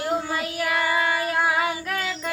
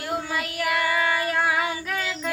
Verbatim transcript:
मैया